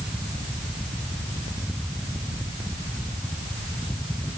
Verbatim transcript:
(no speech)